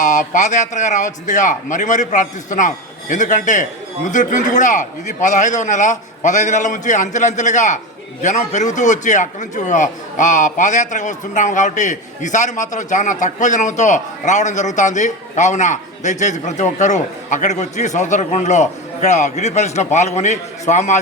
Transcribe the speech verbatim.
పాదయాత్రగా రావాల్సిందిగా మరీ మరీ ప్రార్థిస్తున్నాం. ఎందుకంటే మొదటి నుంచి కూడా ఇది పదహైదవ నెల పదహైదు నెలల నుంచి అంచెలంచెలుగా జనం పెరుగుతూ వచ్చి అక్కడి నుంచి పాదయాత్రగా వస్తుంటాం కాబట్టి ఈసారి మాత్రం చాలా తక్కువ జనంతో రావడం జరుగుతుంది. కావున దయచేసి ప్రతి ఒక్కరూ అక్కడికి వచ్చి సోదరకొండలో ఇక్కడ గిరి ప్రదర్శనలో పాల్గొని స్వామి